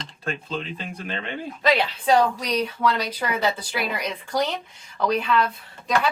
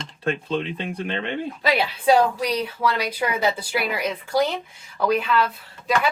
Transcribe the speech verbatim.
type floaty things in there maybe. But yeah, so we want to make sure that the strainer is clean. Uh, we have, there have